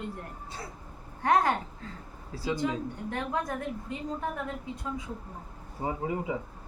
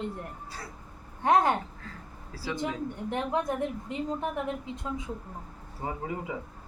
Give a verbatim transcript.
হ্যাঁ হ্যাঁ পিছন দেখবা যাদের ভুঁড়ি মোটা তাদের পিছন শুকনো। তোমার ভুঁড়ি মোটা?